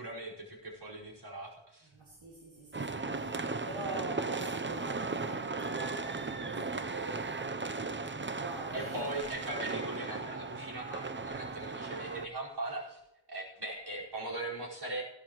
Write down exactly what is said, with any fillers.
Sicuramente più che foglie di insalata. Ma sì, sì, sì, sì. Però... E poi, e poi vengo vicino a quello che mi dice di campana, eh, beh, eh, pomodoro e mozzarella.